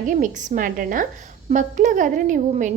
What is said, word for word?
ಹಾಗೆ ಮಿಕ್ಸ್ ಮಾಡೋಣ. ಮಕ್ಕಳಿಗಾದರೆ ನೀವು ಮೆಣಸು